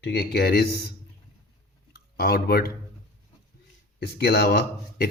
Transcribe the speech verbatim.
ठीक है, carries outward. इसके अलावा एक